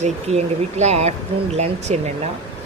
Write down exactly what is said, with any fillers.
இன்றைக்கி எங்கள் வீட்டில் ஆஃப்டர்நூன் லன்ச் என்னென்னா